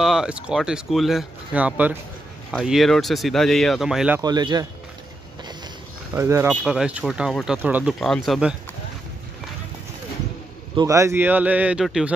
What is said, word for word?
Scott school है यहाँ पर। ये रोड से सीधा जाइएगा तो महिला कॉलेज है। इधर आपका गाइस छोटा मोटा थोड़ा दुकान सब है। तो गाइस ये वाले जो ट्यूशन